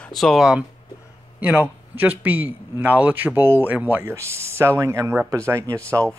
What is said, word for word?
So, um, you know, just be knowledgeable in what you're selling and represent yourself